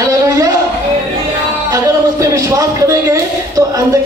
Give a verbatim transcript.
Hallelujah. अगर हम उस पर विश्वास करेंगे तो अंधकार